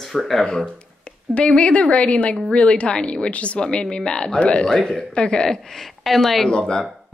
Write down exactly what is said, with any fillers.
forever. They made the writing like really tiny, which is what made me mad. I but, like it. Okay. And like I love that.